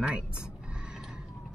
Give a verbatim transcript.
night.